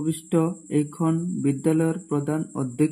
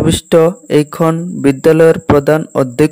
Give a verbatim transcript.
ভূমিষ্ঠ এইখন বিদ্যালয়ৰ প্ৰধান অধ্যক্ষ